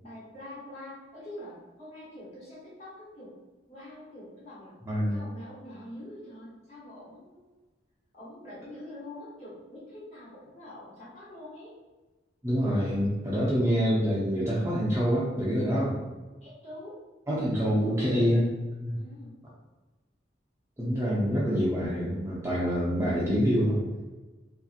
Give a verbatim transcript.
Bài bla bla, nói chung là hôm nay kiểu tôi xem TikTok các kiểu wow, kiểu tôi bảo là sao mà ông này hay dữ vậy trời, sao mà ổng ổng đỉnh dữ vậy luôn á, kiểu biết clip nào cũng là ổng sáng tác luôn ấy. Đúng rồi, hồi đó tôi nghe là người ta hot and cold á, về cái từ đó không? Biết chú. Hot and cold của Katy á. Ừ. Tính ra rất là nhiều bài mà toàn là bài chạy view không.